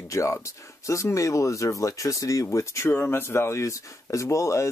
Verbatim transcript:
jobs. So this is going to be able to observe electricity with true R M S values, as well as